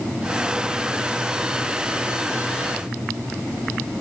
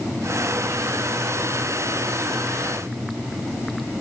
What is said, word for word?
(no speech)